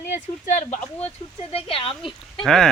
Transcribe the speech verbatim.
নিয়ে ছুটছে আর বাবুও ছুটছে দেখে আমি হ্যাঁ